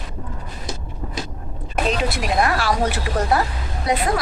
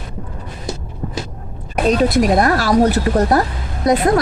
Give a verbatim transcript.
eight వచ్చింది కదా, arm hole చుట్టూ కొలత ప్లస్